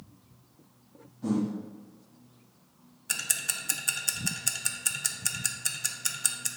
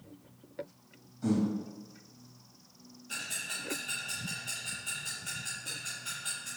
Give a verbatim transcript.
(no speech)